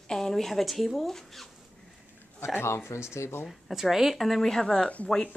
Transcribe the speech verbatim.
And we have a table. A conference table. That's right. And then we have a whiteboard.